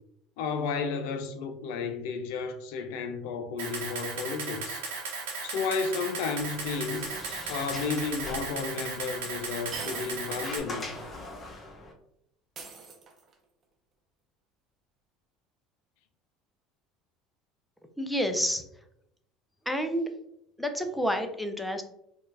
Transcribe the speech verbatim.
uh, while others look like they just sit and talk only for politics. So I sometimes feel uh, maybe not all members deserve to be in parliament. Yes, and that's a quite interest.